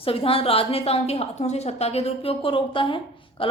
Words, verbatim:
संविधान राजनेताओं के हाथों से सत्ता के दुरुपयोग को रोकता है।